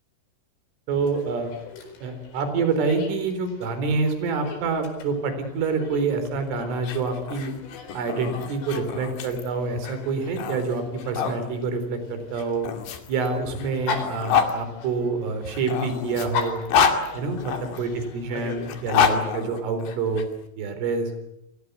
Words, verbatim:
तो अ अ, आप ये बताइए कि ये जो गाने हैं इसमें आपका जो पर्टिकुलर कोई ऐसा गाना जो आपकी आइडेंटिटी को रिफ्लेक्ट करता हो, ऐसा कोई है क्या जो आपकी पर्सनैलिटी को रिफ्लेक्ट करता हो? या उसमें अ, आपको अ, शेप भी किया हो, यू नो मतलब कोई डिसीज़न या लाइफ़ का जो आउटलुक या रिस्क?